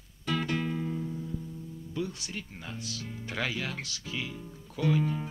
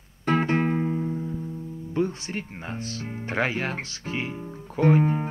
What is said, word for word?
Был средь нас троянский конь.